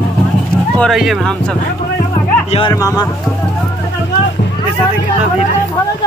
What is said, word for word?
और ये हम सब, ये हमारे मामा, ऐसे कितना भीड़ है।